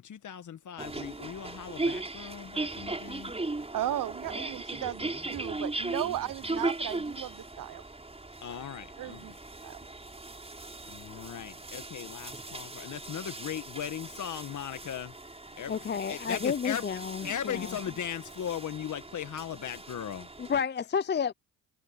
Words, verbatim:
two thousand five. Were you, were you on Hollow This Backbone? is Stepney Green. Oh, yeah, this is the District Line but train no, I was to not, Richmond. But I do love the style. All right. All right. Okay, last call for, and that's another great wedding song, Monica. Every, okay, I gets, every, down, everybody yeah. gets on the dance floor when you like play Hollaback Girl. Right, especially at